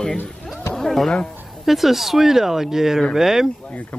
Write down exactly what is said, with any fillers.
Here. Oh no? It's a sweet alligator, babe.